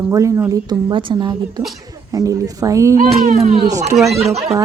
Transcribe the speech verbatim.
ರಂಗೋಲಿ ನೋಡಿ ತುಂಬ ಚೆನ್ನಾಗಿತ್ತು. ಆ್ಯಂಡ್ ಇಲ್ಲಿ ಫೈನಲಿ ನಮ್ಗೆ ಇಷ್ಟವಾಗಿರೋ ಪಾರ್ಕ್